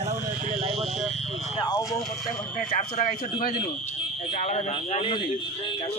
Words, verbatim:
live হচ্ছে আও বহু করতে করতে চারশো টাকা এইসব ঢুকাই দিল একটা আলাদা